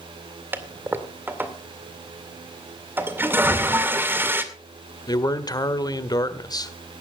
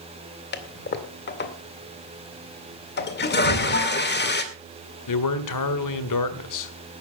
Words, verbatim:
They were entirely in darkness.